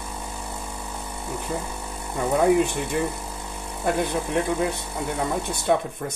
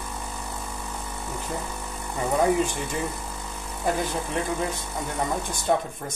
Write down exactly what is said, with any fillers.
Okay. Now what I usually do, I let it up a little bit and then I might just stop it for a